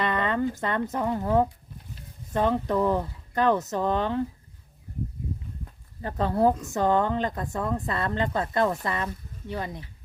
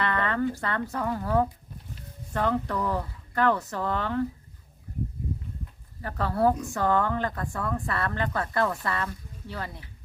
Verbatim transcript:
สามสามสองหกสองตัวเก้าสองแล้วก็หกสองแล้วก็สองสามแล้วก็เก้าสามย้อนนี่